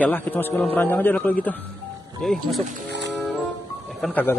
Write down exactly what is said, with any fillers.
Oke lah, kita masuk ke dalam keranjang aja lah kalau gitu. Yoi, masuk. Eh kan kagak